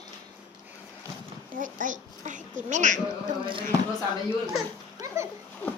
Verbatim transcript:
เอ้ยเอ้ยจิบไม่หนักโทรศัพท์อายุ